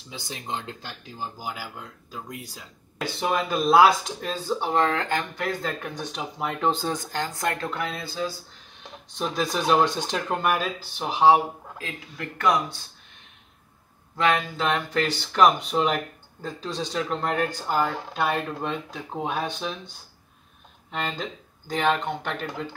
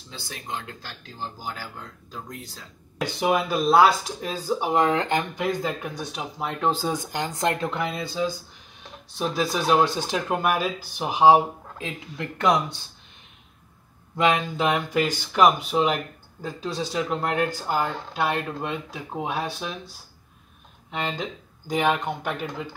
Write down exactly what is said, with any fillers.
missing or defective or whatever the reason. So, and the last is our M phase that consists of mitosis and cytokinesis. So this is our sister chromatid. So how it becomes when the M phase comes. So like the two sister chromatids are tied with the cohesins and they are compacted with